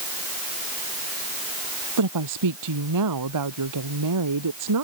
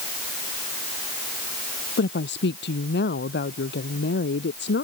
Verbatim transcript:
But if I speak to you now about your getting married, it's not